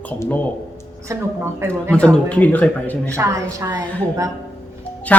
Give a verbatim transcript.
ของโลกสนุกเนาะไปเวิร์กมันสนุกพี่วินก็เคยไปใช่ไหมครับใช่ใช่โหแบบ